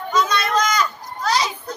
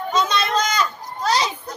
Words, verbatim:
ทำไมวะเฮ้ย